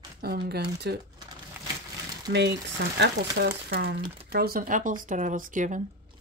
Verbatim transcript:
I'm going to make some applesauce from frozen apples that I was given.